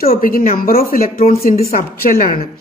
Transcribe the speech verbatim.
Topic number of electrons in the sub shell ആണ്.